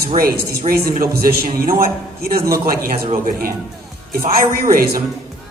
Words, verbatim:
He's raised. He's raised in middle position. And you know what? He doesn't look like he has a real good hand. If I re-raise him,